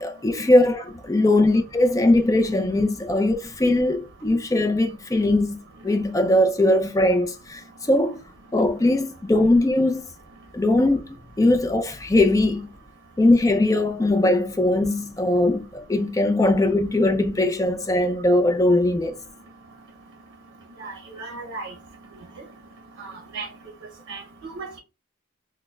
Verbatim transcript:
if your loneliness and depression means uh, you feel you share with feelings with others, your friends. So uh, please don't use don't use of heavy in heavy of mobile phones. Uh, it can contribute to your depressions and uh, loneliness. Yeah, you are right, Sunil. Uh, when people spend too much